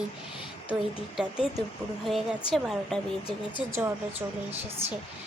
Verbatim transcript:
তো এই দিকটাতে দুপুর হয়ে গেছে, বারোটা বেজে গেছে, জ্বরও চলে এসেছে।